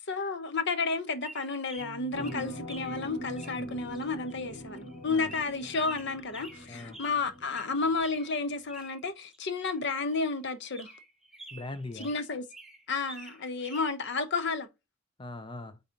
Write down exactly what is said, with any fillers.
So, మాకక్కడ ఏం పెద్ద పనుండేది గాదు. అందరం కలిసి తినేవాళ్ళం, కలిసి ఆడుకునేవాళ్ళం, అదంతా చేసేవాళ్ళం. ఇందాక అది షో అన్నాను కదా! మా అ అమ్మమ్మ వాళ్ళ ఇంట్లో ఏం చేసేవాళ్ళంటే, చిన్న బ్రాందీ ఉంటది చూడు, బ్రాందీయా? చిన్న సైజ్. ఆ! అది ఏమో అంట ఆల్కహాల్. ఆ! ఆ!